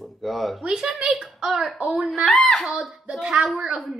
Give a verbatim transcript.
God. We should make our own map called the Tower of